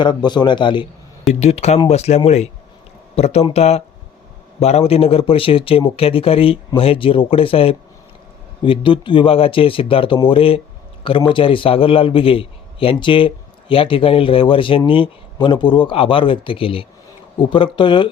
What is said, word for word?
Truck बसवण्यात आले। विद्युत खांब बसल्यामुळे प्रथमतः बारामती नगर परिषदेचे मुख्याधिकारी महेशजी रोकडे साहेब, विद्युत विभागाचे सिद्धार्थ मोरे, कर्मचारी सागरलाल बिगे यांचे या ठिकाणील रहिवाशांनी मनपूर्वक आभार व्यक्त केले। उपरोक्त